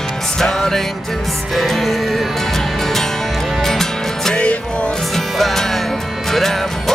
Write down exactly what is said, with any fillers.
starting to stare. Dave wants to fight, but I'm